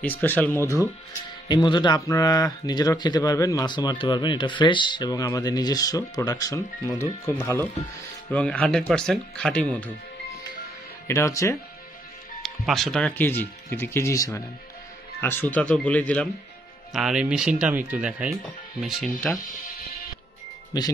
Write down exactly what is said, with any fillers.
Special মধু। এই মধুটা আপনারা নিজেরাও খেতে পারবেন, মাছও মারতে পারবেন। এটা ফ্রেশ এবং আমাদের নিজস্ব প্রোডাকশন মধু, খুব ভালো এবং হান্ড্রেড পার্সেন্ট খাঁটি মধু। এটা হচ্ছে পাঁচশো টাকা কেজি, যদি কেজি হিসেবে নেন। আর সুতা তো বলেই দিলাম। আর এই মেশিনটা আমি একটু দেখাই। মেশিনটা